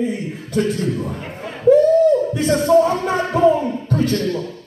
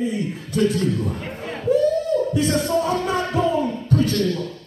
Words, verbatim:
to do. Woo! He said, so I'm not going to preach anymore.